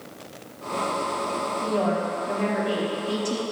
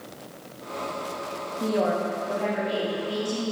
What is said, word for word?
New York, November eighth, eighteen